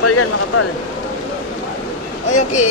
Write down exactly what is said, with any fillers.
Kapal yan, makapal. O yung key.